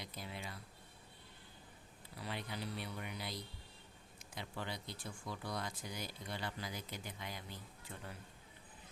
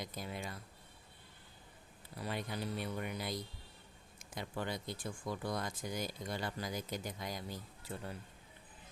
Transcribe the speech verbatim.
Camera আমার এখানে memory নাই। তারপরে কিছু ফটো আছে যে এগুলো আপনাদেরকে দেখাই আমি, চলুন।